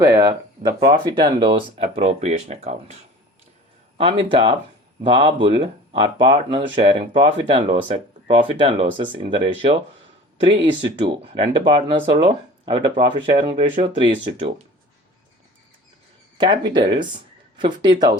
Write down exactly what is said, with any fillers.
prepare the profit and loss appropriation account. Amitabh, Babul are partners sharing profit and loss profit and losses in the ratio three is to two. രണ്ട് partners ഉള്ളൂ, അവരുടെ profit sharing ratio three is to two. Capitals fifty thousand